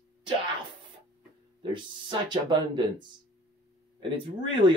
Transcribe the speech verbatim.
stuff. There's such abundance. And it's really